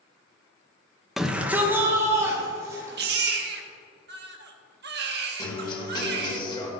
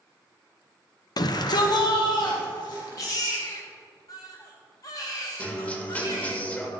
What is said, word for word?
Come on!